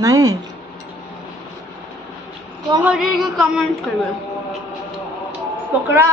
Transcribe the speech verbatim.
नहीं कमेंट करिए पकड़ा।